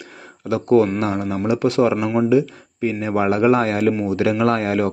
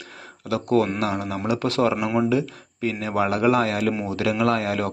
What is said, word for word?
അതൊക്കെ ഒന്നാണ്. നമ്മളിപ്പോൾ സ്വർണം കൊണ്ട് പിന്നെ വളകളായാലും മോതിരങ്ങളായാലും